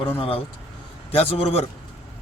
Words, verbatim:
बनवणार आहोत. त्याचबरोबर